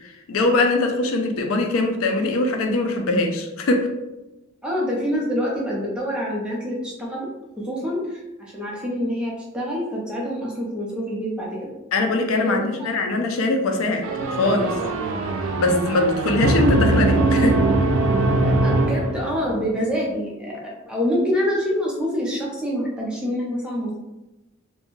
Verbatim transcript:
جو بقى ان انت تخش انت بتقبضي كام وبتعملي ايه والحاجات دي ما بحبهاش. اه، ده في ناس دلوقتي بقت بتدور على البنات اللي بتشتغل خصوصا عشان عارفين ان هي بتشتغل فتساعدهم اصلا في مصروف البيت بعد كده. انا بقول لك انا ما عنديش مانع ان انا اشارك واساعد خالص، بس ما تدخلهاش انت الدخله دي. لا بجد، اه بمزاجي، آه، او ممكن انا اشيل مصروفي الشخصي، ما احتاجش منك مثلا